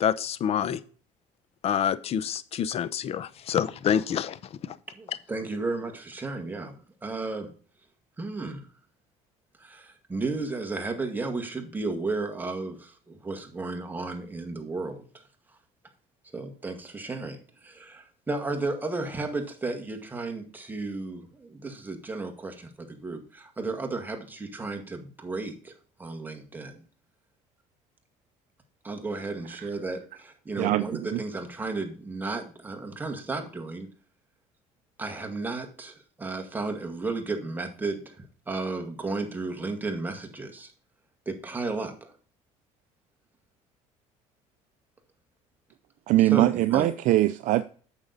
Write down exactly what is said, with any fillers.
that's my uh, two two cents here. So thank you. Thank you very much for sharing. Yeah. Uh, hmm. News as a habit. Yeah, we should be aware of what's going on in the world. So thanks for sharing. Now, are there other habits that you're trying to, this is a general question for the group, are there other habits you're trying to break on LinkedIn? I'll go ahead and share that. You know, yeah. One of the things I'm trying to not, I'm trying to stop doing, I have not uh, found a really good method of going through LinkedIn messages. They pile up. I mean, so, my, in my case, I've